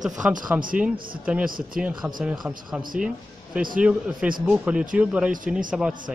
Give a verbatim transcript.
خمسة وخمسين ستمائة وستين خمسمائة وخمسة وخمسين. فيسبوك واليوتيوب رئيس تونس سبعة وتسعين.